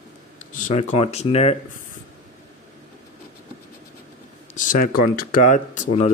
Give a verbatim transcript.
cinquante-neuf, cinquante-quatre, on a